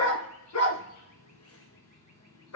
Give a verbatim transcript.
(no speech)